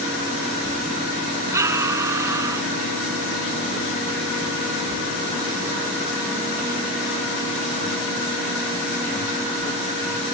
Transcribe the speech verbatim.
(no speech)